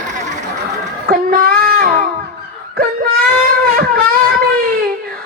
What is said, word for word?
Kena